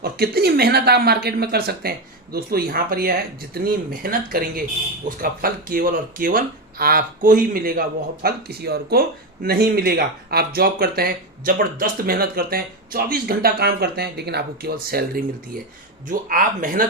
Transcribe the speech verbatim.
और कितनी मेहनत आप मार्केट में कर सकते हैं दोस्तों, यहाँ पर यह है जितनी मेहनत करेंगे उसका फल केवल और केवल आपको ही मिलेगा, वह फल किसी और को नहीं मिलेगा। आप जॉब करते हैं, जबरदस्त मेहनत करते हैं, चौबीस घंटा काम करते हैं, लेकिन आपको केवल सैलरी मिलती है। जो आप मेहनत